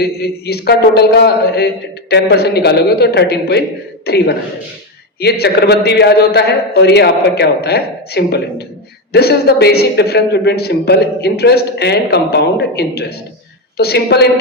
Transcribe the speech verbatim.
इसका टोटल का ten percent निकालोगे तो थर्टीन पॉइंट थ्री बना जाएगा। ये चक्रवृद्धि ब्याज होता है और ये आपका क्या होता है, simple interest. This is the basic difference between simple interest and compound interest. तो सिंपल